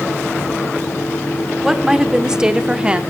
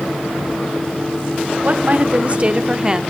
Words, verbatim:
What might have been the state of her hand